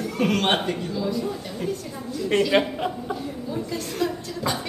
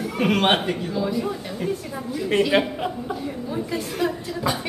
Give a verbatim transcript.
待って、もう翔ちゃん嬉しがってるし、もう一回座っちゃって。